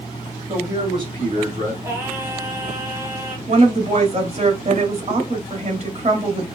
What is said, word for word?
So here was Peter dressed. One of the boys observed that it was awkward for him to crumble the